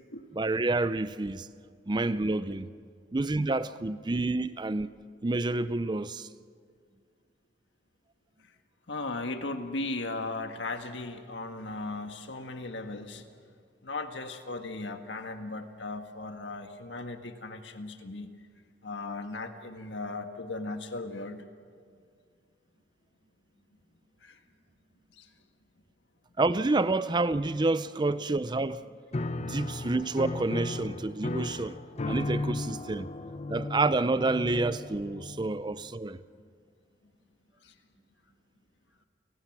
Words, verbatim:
barrier reef is mind-boggling. Losing that could be an immeasurable loss. Uh, it would be a tragedy on uh, so many levels, not just for the uh, planet but uh, for uh, humanity connections to be uh, nat- in uh, to the natural world. I was thinking about how indigenous cultures have deep spiritual connection to the ocean and its ecosystem that add another layers to soil of soil.